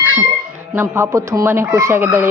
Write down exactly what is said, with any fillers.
ನಮ್ಮ ಪಾಪು ತುಂಬಾ ಖುಷಿಯಾಗಿದ್ದಾಳೆ.